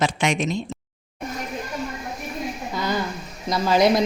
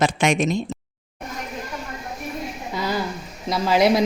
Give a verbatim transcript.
ಬರ್ತಾಯಿದ್ದೀನಿ. ಹಾಂ, ನಮ್ಮ ಹಳೆ ಮನೆ